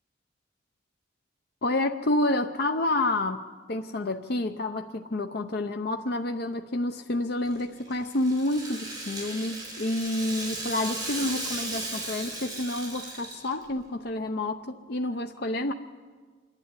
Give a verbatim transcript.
Oi, Arthur, eu tava pensando aqui, tava aqui com o meu controle remoto, navegando aqui nos filmes, eu lembrei que você conhece muito de filme e falei, ah, deixa eu pedir uma recomendação pra ele, porque senão eu vou ficar só aqui no controle remoto e não vou escolher nada.